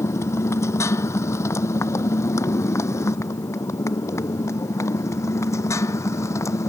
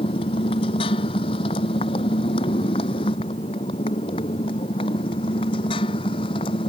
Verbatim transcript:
(no speech)